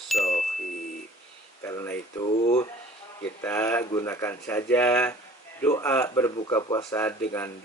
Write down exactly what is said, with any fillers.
Sohi. Karena itu kita gunakan saja doa berbuka puasa dengan